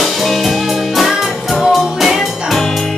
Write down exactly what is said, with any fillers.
(no speech)